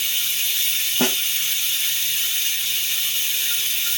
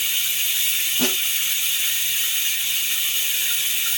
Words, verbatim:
(no speech)